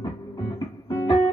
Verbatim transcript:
(no speech)